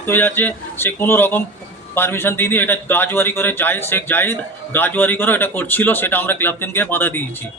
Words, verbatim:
হয়ে যাচ্ছে, সে কোনো রকম পারমিশন দিইনি, এটা গাজওয়ারি করে জাহিদ শেখ জাহিদ গাজওয়ারি করে এটা করছিল, সেটা আমরা ক্লাব টেনকে বাধা দিয়েছি।